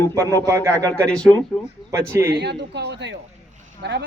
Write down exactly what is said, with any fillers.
ઉપરનો પગ આગળ કરીશું, પછી દુખાવો થયો બરાબર.